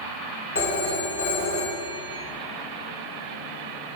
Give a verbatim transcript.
(no speech)